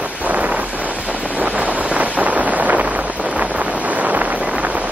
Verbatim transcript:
(no speech)